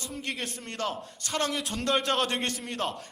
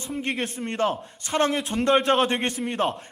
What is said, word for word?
섬기겠습니다. 사랑의 전달자가 되겠습니다.